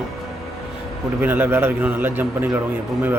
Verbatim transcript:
கூட்டு போய் நல்லா விளையாட வைக்கணும். நல்லா ஜம்ப் பண்ணி விளையாடுவாங்க எப்போவுமே.